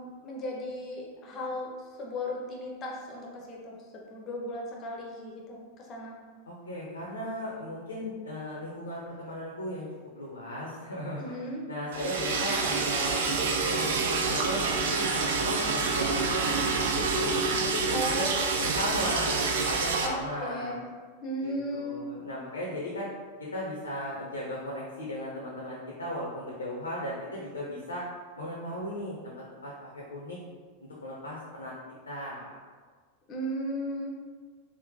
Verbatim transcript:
menjadi hal sebuah rutinitas untuk ke situ, sep dua bulan sekali gitu, ke sana. Oke, karena mungkin, eee, lingkungan pertemananku yang cukup luas. Mhm. Nah, saya biasa kalau untuk weekend itu pasti biasanya jalan-jalan ke sawah atau Oke, taman, gitu. Nah, mmm. makanya jadi kan kita bisa menjaga koneksi dengan teman-teman kita walaupun berjauhan dan kita juga bisa mengetahui nih tempat-tempat kafe unik untuk melepas penat kita. Mmm.